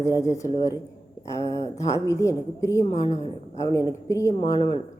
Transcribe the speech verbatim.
ராஜா சொல்லுவார், தாவீது எனக்கு பிரியமானவன், அவன் எனக்கு பிரியமானவன்